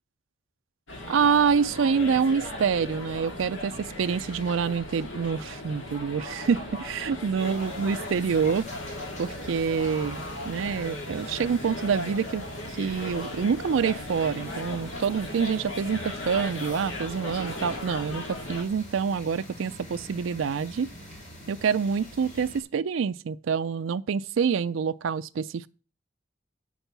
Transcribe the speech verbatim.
Ah, isso ainda é um mistério, né? Eu quero ter essa experiência de morar no, inte no, no interior, no, no exterior, porque, né, chega um ponto da vida que, que eu, eu nunca morei fora, então todo, tem gente que já fez intercâmbio, ah, fez um ano e tal. Não, eu nunca fiz, então agora que eu tenho essa possibilidade, eu quero muito ter essa experiência. Então, não pensei ainda no local específico